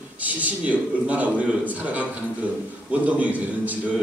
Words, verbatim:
시심이 얼마나 우리를 살아가는 그 원동력이 되는지를